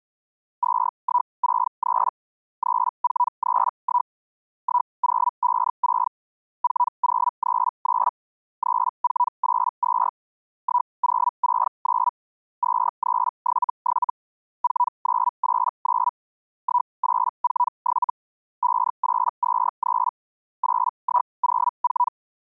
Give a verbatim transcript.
(no speech)